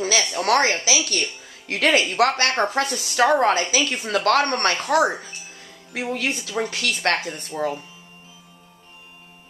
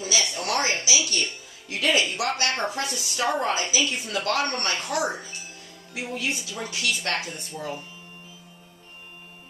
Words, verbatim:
This. Oh, Mario, thank you. You did it. You brought back our precious Star Rod. I thank you from the bottom of my heart. We will use it to bring peace back to this world.